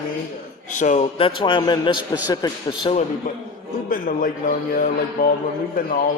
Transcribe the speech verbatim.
So that's why I'm in this specific facility. But we've been to Lake Nonia, Lake Baldwin. We've been to all